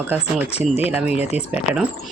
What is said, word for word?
అవకాశం వచ్చింది ఇలా వీడియో తీసి పెట్టడం.